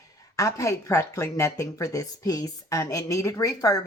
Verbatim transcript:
I paid practically nothing for this piece. Um, it needed refurbishing.